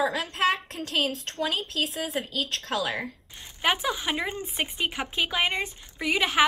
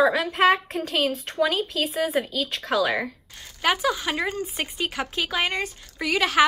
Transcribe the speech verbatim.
assortment pack contains twenty pieces of each color. That's one hundred sixty cupcake liners for you to have